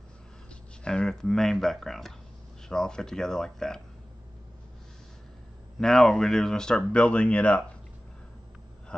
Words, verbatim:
and with the main background. Should all fit together like that. Now what we're going to do is we're going to start building it up.